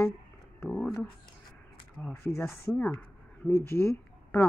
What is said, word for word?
Tudo. Ó, fiz assim, ó. Medi. Pronto.